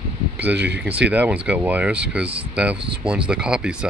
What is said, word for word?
Because as you can see, that one's got wires, because that one's the copy side.